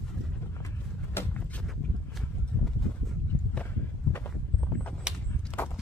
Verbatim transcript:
(no speech)